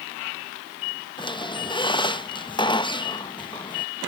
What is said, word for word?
(no speech)